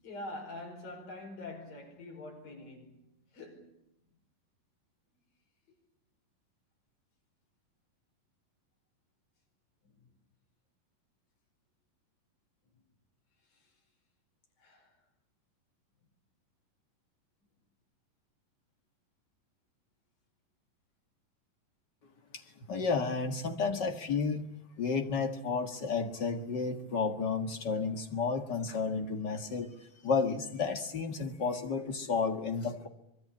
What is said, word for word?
Yeah, and sometimes that's exactly what we need. Oh, yeah, and sometimes I feel late night thoughts exaggerate problems, turning small concern into massive worries that seems impossible to solve in the